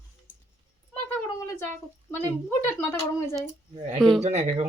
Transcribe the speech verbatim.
মাথা গরম হলে যা মানে হুটহাট মাথা গরম হয়ে যায়। এক একজন এক এক